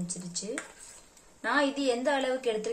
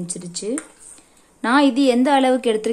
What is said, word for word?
நான் இது எந்த அளவுக்கு எடுத்து